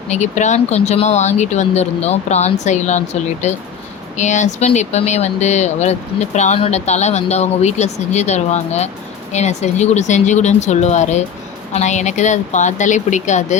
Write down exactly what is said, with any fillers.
இன்றைக்கி ப்ரான் கொஞ்சமாக வாங்கிட்டு வந்திருந்தோம், ப்ரான் செய்யலான்னு சொல்லிட்டு. என் ஹஸ்பண்ட் எப்போவுமே வந்து அவரை வந்து ப்ரானோட தலை வந்து அவங்க வீட்டில் செஞ்சு தருவாங்க. என்னை செஞ்சு கொடு செஞ்சு கொடுன்னு சொல்லுவார். ஆனால் எனக்கு தான் அது பார்த்தாலே பிடிக்காது.